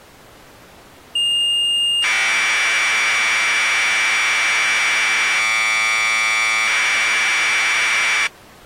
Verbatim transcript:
(no speech)